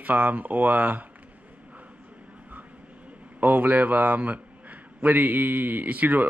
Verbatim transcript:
farm or or whatever um where the